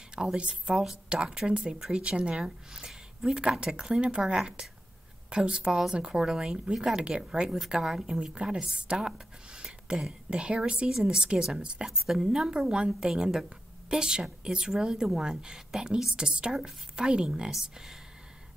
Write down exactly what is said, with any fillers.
all these false doctrines they preach in there. We've got to clean up our act post-Falls and Coeur d'Alene. We've got to get right with God, and we've got to stop the, the heresies and the schisms. That's the number one thing, and the bishop is really the one that needs to start fighting this.